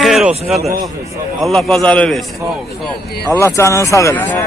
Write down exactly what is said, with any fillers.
Xeyir olsun qardaş. Allah bazarı versin. Sağ ol, sağ ol. Allah canını sağ eləsin.